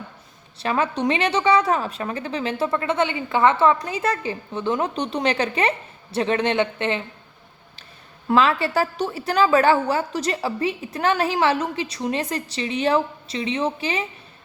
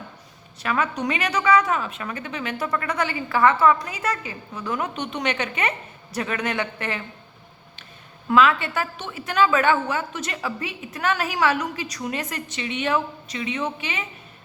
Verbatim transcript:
श्यामा तुम्ही ने तो कहा था। श्यामा कहते भाई मैंने तो पकड़ा था लेकिन कहा तो आपने ही था कि। वो दोनों तू तू मैं करके झगड़ने लगते हैं। माँ कहता तू इतना बड़ा हुआ, तुझे अभी इतना नहीं मालूम कि छूने से चिड़ियों चिड़ियों के